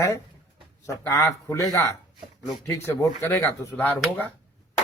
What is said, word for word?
है, सबका आंख खुलेगा, लोग ठीक से वोट करेगा तो सुधार होगा।